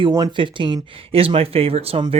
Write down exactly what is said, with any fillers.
one fifteen is my favorite, so I'm very